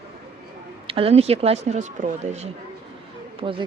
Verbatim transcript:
Але в них є класні розпродажі. Поза